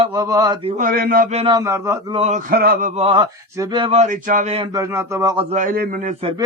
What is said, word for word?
بابا دیوار نابینا مرداد لو خراب با سبه واری چاویم بجنا طبق زائل من سر